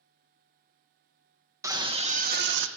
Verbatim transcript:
(no speech)